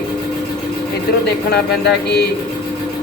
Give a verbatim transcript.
ਇੱਧਰੋਂ ਦੇਖਣਾ ਪੈਂਦਾ ਕਿ